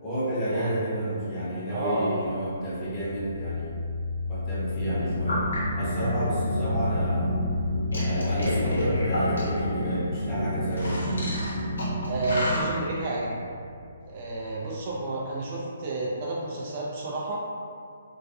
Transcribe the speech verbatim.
هو بالاجازه تقدر يعني ناوي اه اه تبدا فيه جامد يعني، وهتعمل فيه يعني شويه. الصراحه بس الصراحه انا يعني انا لسه بجرب كده دلوقتي، مش مش لاقي حاجه زيه. آه، بص هقول لك حاجه. آه، بص هو انا شفت ثلاث مسلسلات بصراحه.